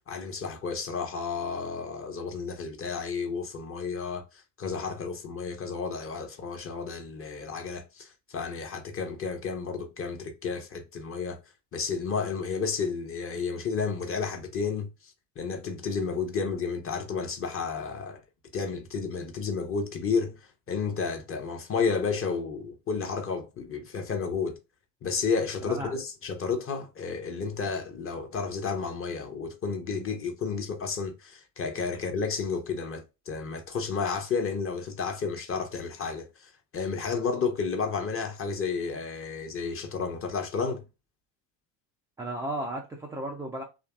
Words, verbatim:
علم سباحة كويس صراحة. ظبط لي النفس بتاعي، وقوف في المية، كذا حركة لوقوف في المية، كذا وضع، وضع الفراشة، وضع ال- العجلة. فيعني حتى كام كام كام برضو كام تريكاه في حتة المية. بس الماء الم- هي بس ال- هي هي مشكلتها دايما متعبة حبتين، لأنها بت- بتبذل مجهود جامد جامد. أنت عارف طبعا السباحة بتعمل بتبذل بتبذل مجهود كبير، لأن أنت أنت في مية يا باشا، وكل حركة فيها فيها مجهود. بس هي شطارتها انا بس شطارتها آه، اللي انت لو تعرف ازاي تتعامل مع الميه، وتكون الج- الج- يكون جسمك اصلا ك ك كريلاكسنج وكده، ما ت- ما تخش الميه عافيه، لان لو دخلت عافيه مش هتعرف تعمل حاجه. آه، من الحاجات برضو اللي بعرف اعملها حاجه زي آه، زي الشطرنج. انت بتلعب شطرنج؟ انا اه قعدت فتره برضو بلعب